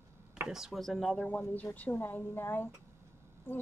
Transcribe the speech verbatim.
This was another one. These are two ninety-nine.